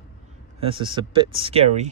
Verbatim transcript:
This is a bit scary.